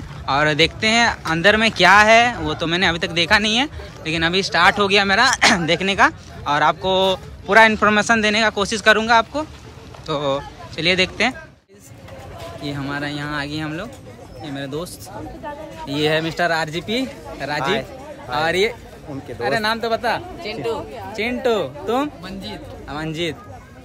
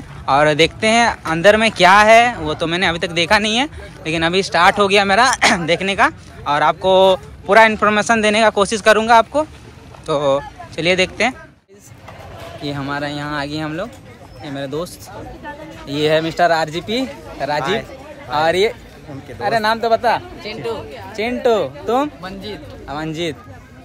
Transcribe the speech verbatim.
और देखते हैं अंदर में क्या है, वो तो मैंने अभी तक देखा नहीं है, लेकिन अभी स्टार्ट हो गया मेरा देखने का और आपको पूरा इन्फॉर्मेशन देने का कोशिश करूँगा आपको। तो चलिए देखते हैं। ये हमारा यहाँ आ गए हम लोग, ये मेरे दोस्त, ये है मिस्टर आरजीपी राजीव और ये उनके, अरे नाम तो बता। चिंटू। चिंटू, तुम? मंजीत। मंजीत।